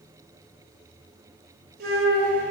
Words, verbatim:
(no speech)